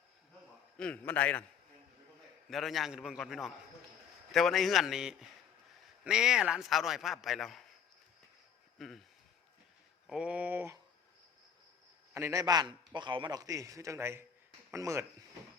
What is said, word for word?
อืมบันไดนั่นเดี๋ยวเราย่างขึ้นเบื้องก่อนพี่น้องแต่ว่าในเฮือนนี้แน่ร้านสาวหน่อยภาพไปแล้วอืมโอ้อันนี้ได้บ้านเพราะเขามาดอกตีคือจังไดมันมืด